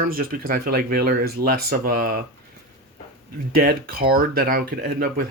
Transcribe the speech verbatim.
just because I feel like Veiler is less of a dead card that I could end up with